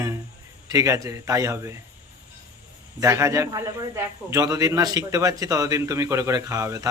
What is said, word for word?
ঠিক আছে, তাই হবে। দেখা যাক, যতদিন না শিখতে পারছি ততদিন তুমি করে করে খাওয়াবে।